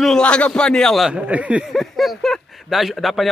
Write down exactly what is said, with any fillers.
Não larga a panela. dá, dá a panela.